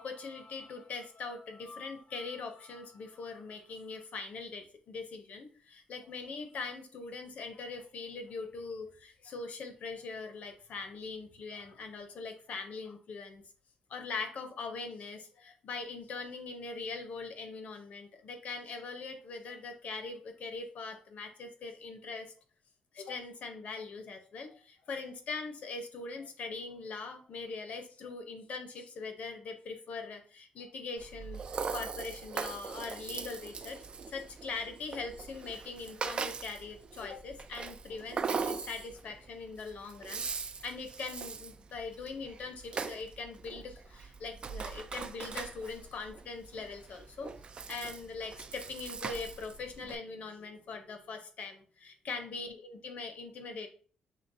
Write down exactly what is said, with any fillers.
opportunity to test out different career options before making a final de- decision. Like many times students enter a field due to social pressure, like family influence, and also like family influence or lack of awareness. By interning in a real world environment, they can evaluate whether the career, career path matches their interest, strengths and values as well. For instance, a student studying law may realize through internships whether they prefer litigation, corporation law, or legal research. Such clarity helps in making informed career choices and prevents dissatisfaction in the long run. And it can, by doing internships, it can build like uh, it can build the students' confidence levels also. And like stepping into a professional environment for the first time can be intimate, intimidating